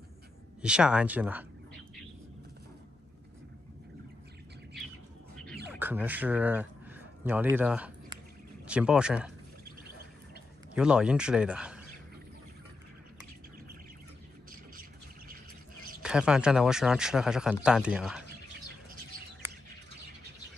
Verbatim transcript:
一下安静了，可能是鸟类的警报声，有老鹰之类的。开饭站在我手上吃的还是很淡定啊。